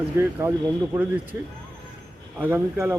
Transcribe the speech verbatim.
আজকে কাজ বন্ধ করে দিচ্ছি। আগামীকাল